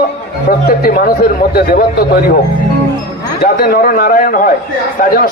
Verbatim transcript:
প্রত্যেকটি মানুষের মধ্যে দেবত্ব তৈরি হোক, যাতে নরনারায়ণ হয় তা যেন